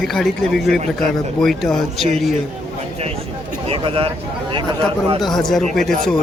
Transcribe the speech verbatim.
खाडीतले वेगवेगळे प्रकार आहेत, बोईट, चेरी. एक हजार आतापर्यंत हजार रुपये त्याचं